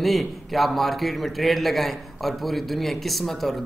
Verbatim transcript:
नहीं कि आप मार्केट में ट्रेड लगाएं और पूरी दुनिया किस्मत और